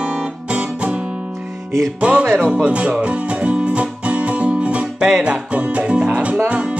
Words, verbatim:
Il povero consorte, per accontentarla,